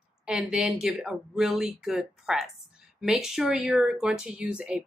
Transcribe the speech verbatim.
and then give it a really good press. Make sure you're going to use a